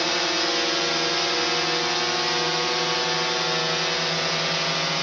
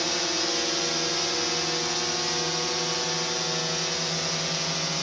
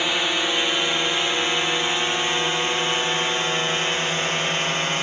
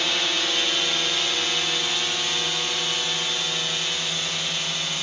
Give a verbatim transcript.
(no speech)